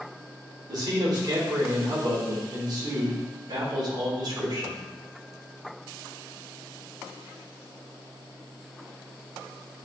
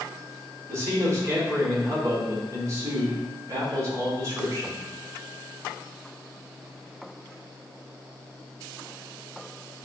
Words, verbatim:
The scene of scampering and hubbub that ensued baffles all description.